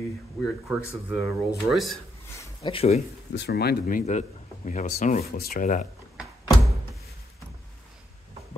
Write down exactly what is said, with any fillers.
Weird quirks of the Rolls-Royce. Actually, this reminded me that we have a sunroof. Let's try that.